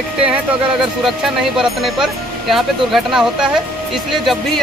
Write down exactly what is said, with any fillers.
देखते हैं तो अगर अगर सुरक्षा नहीं बरतने पर यहाँ पे दुर्घटना होता है। इसलिए जब भी